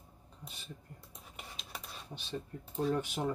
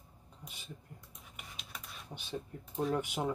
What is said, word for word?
Concept, concept people love son